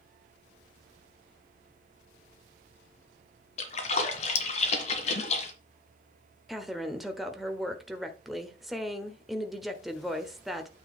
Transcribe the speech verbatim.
Catherine took up her work directly, saying in a dejected voice that